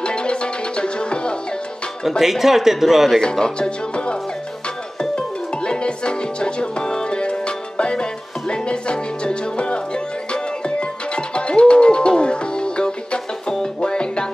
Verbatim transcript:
데이트할 때 들어야 되겠다.